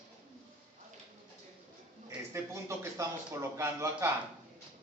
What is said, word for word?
Este punto que estamos colocando acá